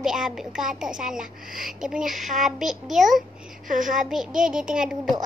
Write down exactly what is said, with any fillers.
Habib-habib kata salah. Dia punya habib dia, ha, habib dia dia tengah duduk.